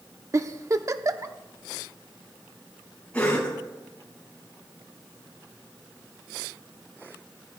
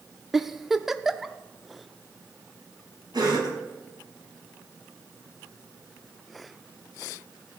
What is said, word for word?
(no speech)